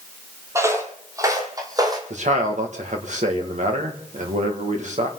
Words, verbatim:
The child ought to have a say in the matter, and whatever we decide